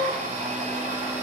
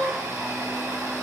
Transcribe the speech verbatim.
(no speech)